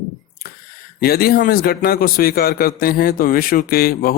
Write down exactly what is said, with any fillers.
यदि हम इस घटना को स्वीकार करते हैं तो विश्व के बहुत